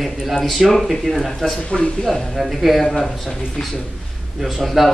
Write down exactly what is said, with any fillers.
de la visión que tienen las clases políticas de las grandes guerras, los sacrificios de los soldados.